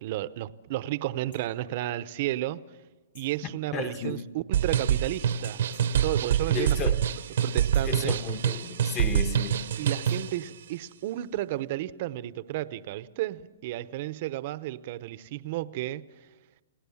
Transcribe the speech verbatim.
lo- los, los ricos no entran, no estarán al cielo, y es una religión Sí, ultracapitalista. Todo, porque yo me quedé una eso, pro- eso, protestante, sí, sí. y la gente es, es ultracapitalista meritocrática, ¿viste? Y a diferencia capaz del catolicismo que